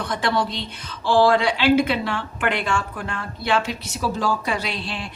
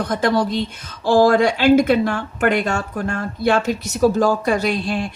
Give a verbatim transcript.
ख़त्म होगी और एंड करना पड़ेगा आपको ना, या फिर किसी को ब्लॉक कर रहे हैं